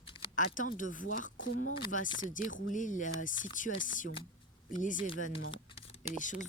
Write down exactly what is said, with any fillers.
Attendre de voir comment va se dérouler la situation, les événements, les choses